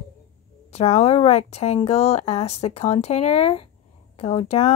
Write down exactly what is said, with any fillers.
Draw a rectangle as the container. Go down.